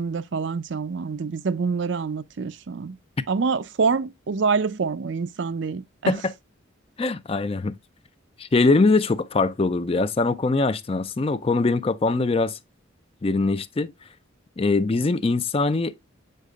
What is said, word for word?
da falan canlandı. Bize bunları anlatıyor şu an. Ama form uzaylı form, o insan değil. Aynen. Şeylerimiz de çok farklı olurdu ya. Sen o konuyu açtın aslında. O konu benim kafamda biraz derinleşti. Ee, bizim insani